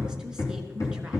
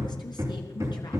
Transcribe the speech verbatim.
is to escape from the trap.